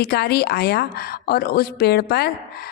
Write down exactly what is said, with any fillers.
अधिकारी आया और उस पेड़ पर